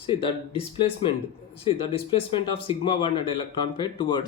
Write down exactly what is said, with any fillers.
See that displacement, see the displacement of sigma one at electron pair towards